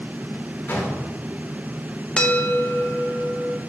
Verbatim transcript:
(no speech)